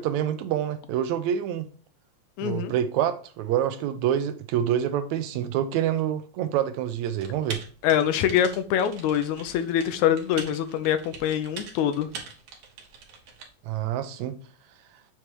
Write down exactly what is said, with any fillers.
também é muito bom, né? Eu joguei um no Uhum. Play quatro, agora eu acho que o dois que o dois é pra Play cinco. Tô querendo comprar daqui uns dias aí, vamos ver. É, eu não cheguei a acompanhar o dois, eu não sei direito a história do dois, mas eu também acompanhei um todo. Ah, sim.